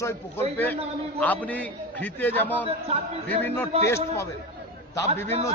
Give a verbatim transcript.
প্রকল্পে আপনি ফ্রিতে যেমন বিভিন্ন টেস্ট পাবেন, তা বিভিন্ন